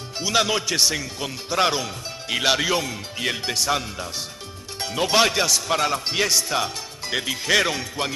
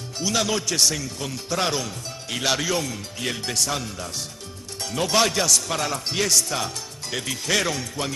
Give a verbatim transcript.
Una noche se encontraron Hilarión y el de Sandas. No vayas para la fiesta, le dijeron cuan